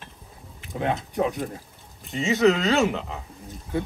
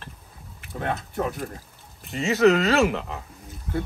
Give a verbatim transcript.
怎么样？较质量。皮是硬的啊。嗯，跟